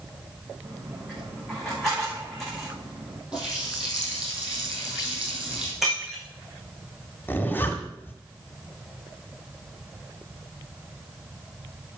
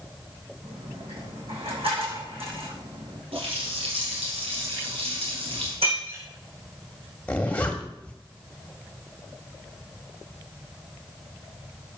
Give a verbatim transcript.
(no speech)